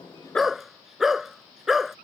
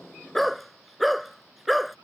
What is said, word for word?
(no speech)